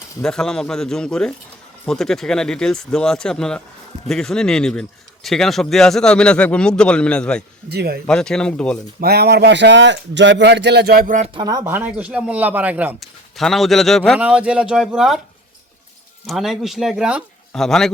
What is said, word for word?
দেখালাম আপনাদের জুম করে, প্রত্যেকটা ঠিকানা ডিটেলস দেওয়া আছে, আপনারা দেখে শুনে নিয়ে নেবেন। ঠিকানা সব দেওয়া আছে। তাও মিনাজ ভাই একবার মুগ্ধ বলেন। মিনাজ ভাই জি ভাই বাসার ঠিকানা মুগ্ধ বলেন। ভাই আমার বাসা জয়পুরহাট জেলা জয়পুরহাট থানা ভানাই কুশলা মোল্লাপাড়া গ্রাম। থানা ও জেলা জয়পুরহাট, থানা ও জেলা জয়পুরহাট ভানাই কুশলা গ্রাম। হ্যাঁ ভানাই